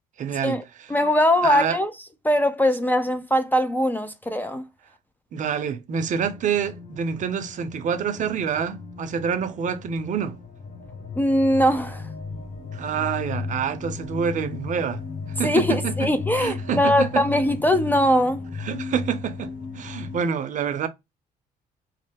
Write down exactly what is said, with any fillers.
Sí, Genial. me he jugado Ah, varios, pero pues me hacen falta algunos, creo. dale, mencionaste de Nintendo sesenta y cuatro hacia arriba, ¿eh? Hacia atrás no jugaste ninguno. No, Ah, ya. Ah, entonces tú eres nueva. sí, sí, no, tan viejitos no. Bueno, la verdad